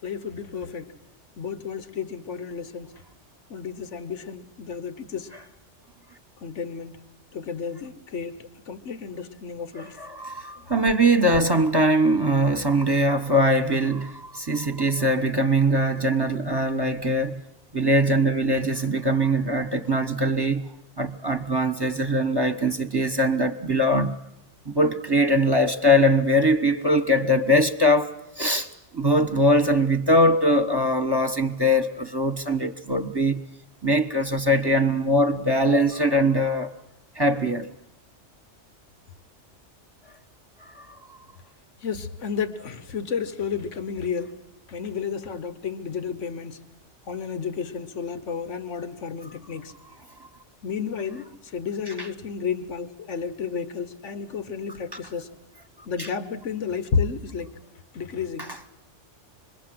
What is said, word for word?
Life would be perfect. Both worlds teach important lessons. One teaches ambition, the other teaches contentment. Together, they create a complete understanding of life. Uh, maybe the sometime uh, someday of uh, I will see cities uh, becoming a general uh, like a village and the villages becoming uh, technologically ad- advanced and like in cities and that belong would create a lifestyle and where people get the best of both worlds and without uh, uh, losing their roots and it would be make a society and more balanced and uh, happier. Yes, and that future is slowly becoming real. Many villages are adopting digital payments, online education, solar power, and modern farming techniques. Meanwhile, cities are investing in green parks, electric vehicles, and eco-friendly practices. The gap between the lifestyle is like decreasing.